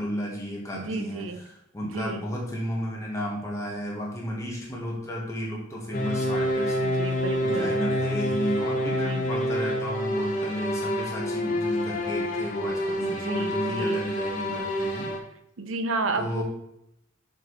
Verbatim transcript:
मल्होत्रा जी एक जी, आती हैं, जी। उनका जी, बहुत फ़िल्मों में मैंने नाम पढ़ा है। बाकी मनीष मल्होत्रा तो ये लोग तो फ़ेमस आर्टिस्ट हैं, जी, बिल्कुल। डिज़ाइनर है ही और ट्विटर पे पढ़ता रहता हूँ बहुत पहले सब्यसाची जी करके एक थे, वो आजकल जी, फ़ेसबुक पे तो नहीं जी। ज़्यादा डिज़ाइनिंग करते हैं। जी हाँ, तो अब